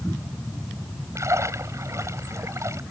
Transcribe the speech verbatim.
(no speech)